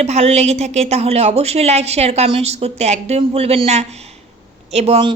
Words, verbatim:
ভালো লেগে থাকে তাহলে অবশ্যই লাইক শেয়ার কমেন্টস করতে একদমই ভুলবেন না এবং